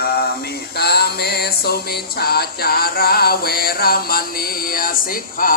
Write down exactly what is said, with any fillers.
กาเมสุมิจฉาจาราเวรมณีสิกขา